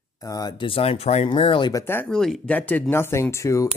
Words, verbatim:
uh, designed primarily, but that really, that did nothing to